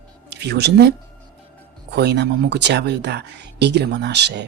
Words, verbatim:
Фьюжene koji nam omogućavaju da igramo naše